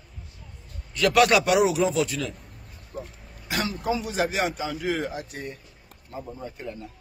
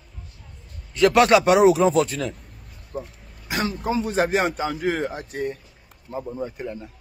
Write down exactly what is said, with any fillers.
Je passe la parole au grand fortuné. Bon. Comme vous avez entendu, Ate Mabono Atelana.